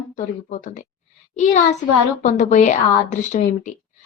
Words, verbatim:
తొలగిపోతుంది. ఈ రాశి వారు పొందబోయే ఆ అదృష్టం ఏమిటి?